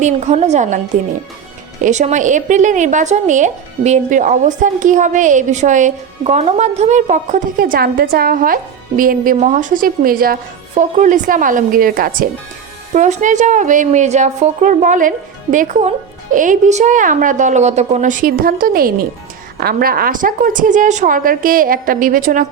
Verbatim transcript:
দিনক্ষণও জানান তিনি। এ সময় এপ্রিলে নির্বাচন নিয়ে বিএনপির অবস্থান কী হবে এ বিষয়ে গণমাধ্যমের পক্ষ থেকে জানতে চাওয়া হয় বিএনপি মহাসচিব মির্জা ফখরুল ইসলাম আলমগীরের কাছে। প্রশ্নের জবাবে মির্জা ফখরুল বলেন, দেখুন, এই বিষয়ে আমরা দলগত কোনো সিদ্ধান্ত নেইনি। আমরা আশা করছি যে সরকারকে একটা বিবেচনা